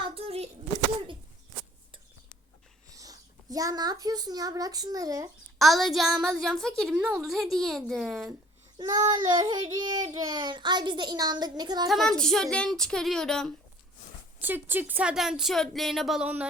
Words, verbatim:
Ya dur, dur, dur. Ya ne yapıyorsun ya? Bırak şunları. Alacağım alacağım fakirim, ne olur hediye edin. Ne olur hediye edin. Ay biz de inandık, ne kadar Tamam fakirsin. Tişörtlerini çıkarıyorum. Çık çık zaten tişörtlerine balonlar.